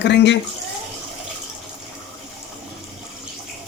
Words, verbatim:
करेंगे